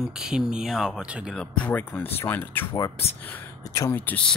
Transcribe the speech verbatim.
Kick me out. I took a break from destroying the tropes. They told me to